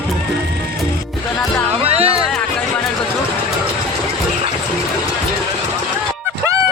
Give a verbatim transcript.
आता आकाश बाणात बसू.